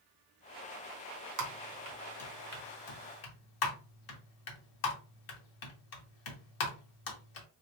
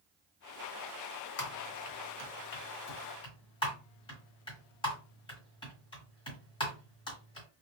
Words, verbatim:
(no speech)